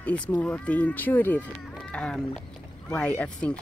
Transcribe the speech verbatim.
is more of the intuitive um, way of thinking.